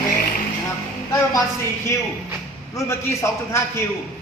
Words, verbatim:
นะครับได้ประมาณสี่คิวรุ่นเมื่อกี้ สองจุดห้า คิว